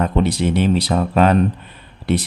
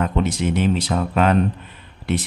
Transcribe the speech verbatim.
aku di sini misalkan di